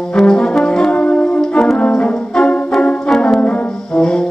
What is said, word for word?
(no speech)